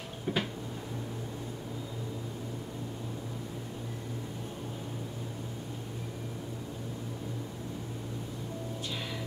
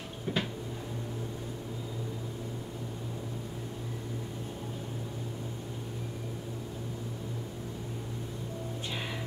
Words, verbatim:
(no speech)